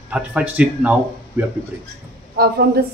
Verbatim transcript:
thirty-five seats now we are preparing. Uh, from this